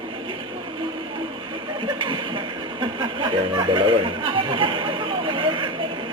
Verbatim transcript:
Kaya ng dalawa eh.